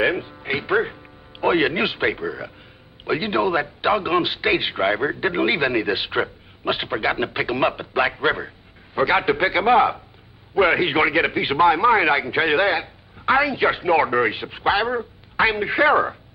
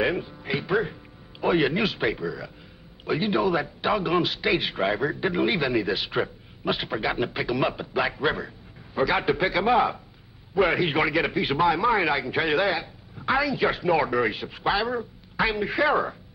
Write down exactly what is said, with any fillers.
James? Paper? Oh, your newspaper. Well, you know that doggone stage driver didn't leave any this trip. Must have forgotten to pick him up at Black River. Forgot to pick him up? Well, he's going to get a piece of my mind, I can tell you that. I ain't just an ordinary subscriber. I'm the sheriff.